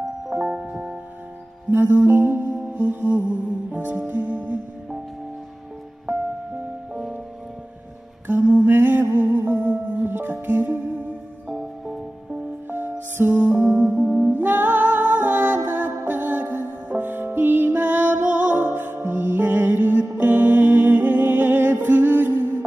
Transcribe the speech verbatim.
窓に頬を寄せてカモメを追いかけるそんなあなたが今も見えるテーブル